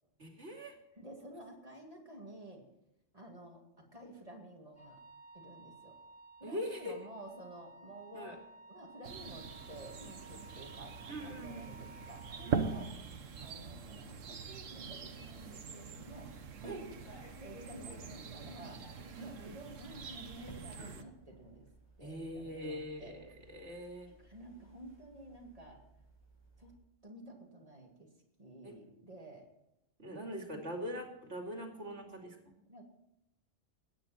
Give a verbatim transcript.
えー、でその赤い中にあの赤いフラミンゴがいるんですよ。フラミンゴもそのモンゴル、まあ、フラミンゴってピンクっていうか赤じゃないですか。あのピンクができないんですけれども、えー、下に出てからブドウが初めからになってるんですって。えー、なんか本当になんかちょっと見たことない景色で。何ですか、ラブララブラコロナ禍ですか？